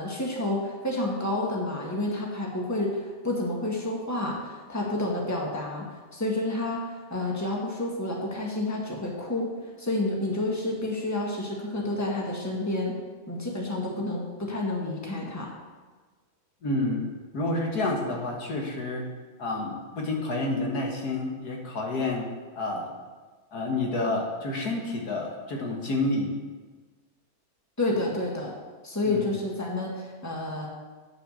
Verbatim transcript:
需求非常高的嘛，因为他还不会不怎么会说话，他不懂得表达，所以就是他呃只要不舒服了不开心他只会哭，所以你你就是必须要时时刻刻都在他的身边，你基本上都不能不太能离开他。嗯，如果是这样子的话，确实啊、不仅考验你的耐心，也考验呃呃你的就是身体的这种经历。对的，对的，所以就嗯是咱们呃